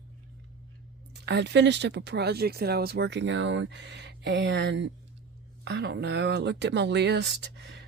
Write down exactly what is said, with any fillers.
I had finished up a project that I was working on, and I don't know, I looked at my list